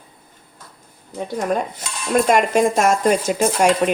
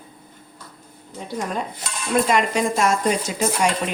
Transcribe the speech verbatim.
എന്നിട്ട് നമ്മൾ നമ്മൾ തടുപ്പേന്ന് താത്ത് വെച്ചിട്ട് കായപ്പൊടി